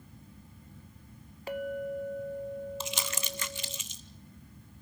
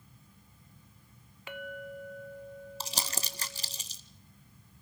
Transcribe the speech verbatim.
(no speech)